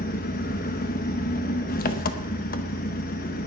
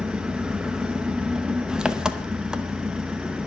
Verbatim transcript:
(no speech)